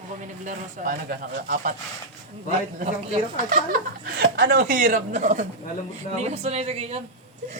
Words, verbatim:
Kami naglaro sa... Paano ka? Apat. Bakit? Ang hirap at sana? Anong hirap noon? Hindi ko sanay sa ganyan.